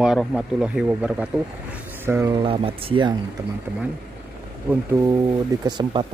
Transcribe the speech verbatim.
Warahmatullahi wabarakatuh. Selamat siang teman-teman. Untuk di kesempatan